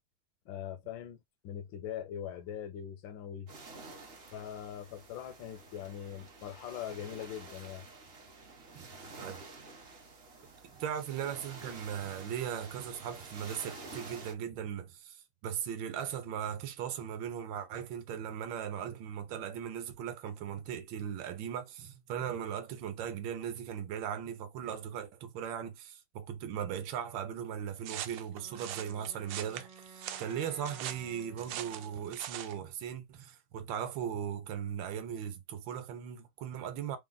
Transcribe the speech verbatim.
آه، فاهم، من ابتدائي واعدادي وثانوي. ف- فبصراحه كانت يعني مرحله جميله جدا يعني. تعرف ان انا اساسا كان آه، ليا كذا صحاب في المدرسه كتير جدا جدا، بس للاسف ما فيش تواصل ما بينهم. عارف انت لما انا نقلت من المنطقه القديمه الناس دي كلها كان في منطقتي القديمه، فانا لما نقلت في منطقه جديده الناس دي كانت بعيده عني، فكل اصدقائي الطفوله يعني ما كنت ما بقتش اعرف اقابلهم الا فين وفين وبالصدف زي ما حصل امبارح. كان ليا صاحبي برضو اسمه حسين، كنت اعرفه كان ايام الطفوله، كان كنا مقضيين مع